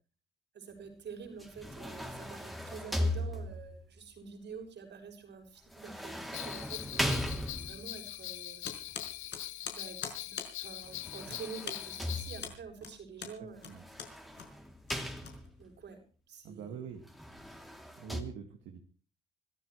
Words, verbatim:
Ça peut être terrible, en fait, heu, ça peut être très embêtant, heu, juste une vidéo qui apparaît sur un feed, vraiment être, heu, bah, enfin, entraîner des des soucis après, en fait, chez les gens, Ouais. heu donc ouais, Ah bah, oui, c'est oui. Oui, oui, de toute évi